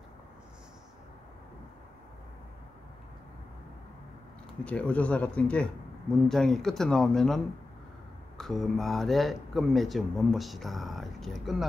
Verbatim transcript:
이렇게 어조사 같은 게 문장이 끝에 나오면은 그 말의 끝맺음 뭐뭐시다 이렇게 끝나